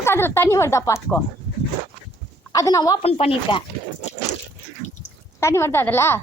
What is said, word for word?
அதில் தண்ணி வருதா பார்த்துக்கோ. அது நான் ஓப்பன் பண்ணியிருக்கேன். தண்ணி வருதா அதில்?